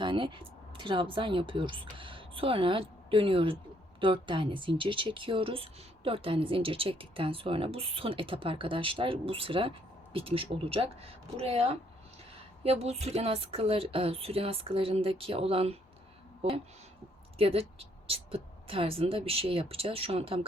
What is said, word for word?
tane trabzan yapıyoruz. Sonra dönüyoruz. dört tane zincir çekiyoruz. dört tane zincir çektikten sonra bu son etap arkadaşlar. Bu sıra bitmiş olacak. Buraya ya bu sütyen askılar, sütyen askılarındaki olan o ya da çıt pıt tarzında bir şey yapacağız. Şu an tam